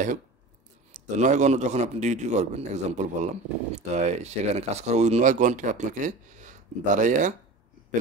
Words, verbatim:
যাই হোক, তো নয় ঘন্টা যখন আপনি ডিউটি করবেন, এক্সাম্পল বললাম, তাই সেখানে কাজ করা ওই নয় ঘন্টায় আপনাকে দাঁড়াইয়া